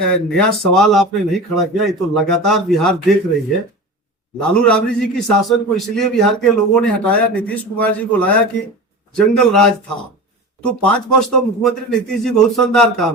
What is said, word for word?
नया सवाल आपने नहीं खड़ा किया, ये तो लगातार बिहार देख रही है। लालू राबड़ी जी की शासन को इसलिए बिहार के लोगों ने हटाया, नीतीश कुमार जी को लाया कि जंगल राज था। तो पांच वर्ष तो मुख्यमंत्री नीतीश जी बहुत शानदार काम